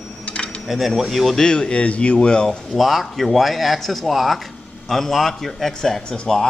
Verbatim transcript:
And then what you will do is you will lock your Y-axis lock, unlock your X-axis lock.